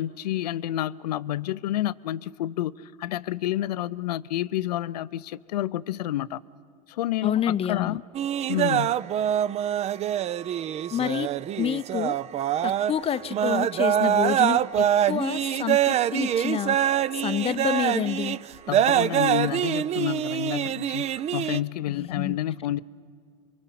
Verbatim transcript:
మంచి అంటే నాకు నా బడ్జెట్‌లోనే నాకు మంచి ఫుడ్డు అంటే అక్కడికెళ్ళిన తర్వాత కూడా నాకు ఏ పీస్ కావాలంటే ఆ పీస్ చెప్తే వాళ్ళు కొట్టేసారనమాట. సో, నేను అవునండి. అక్కడ అవును. నీ ద హ్మ్. ప మ గ రి స మరి రి స మీకు ప తక్కువ మ ఖర్చుతో ద చేసిన భోజనం ప ఎక్కువ ని ద రి సంతృప్తినిచ్చిన స ని ద సందర్భం ని ఏదండి? ద గ తప్పకుండా అండి. అదే రి ని చెప్తున్నాను కదా! ఇందాక రి మా ని ఫ్రెండ్స్‌కి వెల్ ఆహ్, వెంటనే ఫోన్